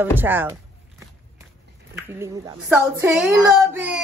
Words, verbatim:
of a child. If you leave me, got my so Tina, bitch.